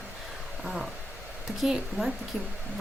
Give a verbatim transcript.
такі, знаєте, такі